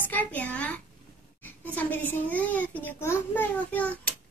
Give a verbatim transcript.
subscribe ya. Nah, sampai di sini dulu ya video gue. Bye, love you.